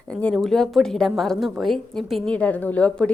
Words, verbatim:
ഞാൻ ഉലുവപ്പൊടി ഇടാൻ മറന്നുപോയി. ഞാൻ പിന്നീടായിരുന്നു ഉലുവപ്പൊടി